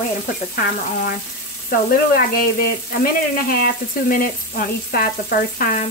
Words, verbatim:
Go ahead and put the timer on. So literally I gave it a minute and a half to two minutes on each side the first time.